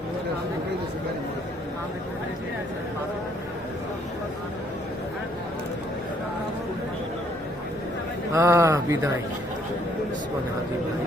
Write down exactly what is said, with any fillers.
বিদায়।